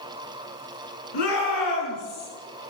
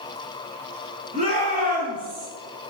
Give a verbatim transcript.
Lance!